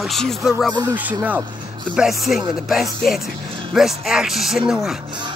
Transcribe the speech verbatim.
She's the revolution of the best singer, the best dancer, the best actress in the world.